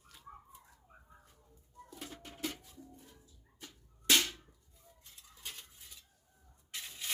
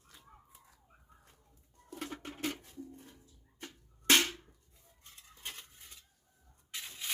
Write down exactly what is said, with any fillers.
(no speech)